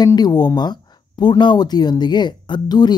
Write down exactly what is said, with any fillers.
ಚಂಡಿ ಹೋಮ ಪೂರ್ಣಾಹುತಿಯೊಂದಿಗೆ ಅದ್ದೂರಿ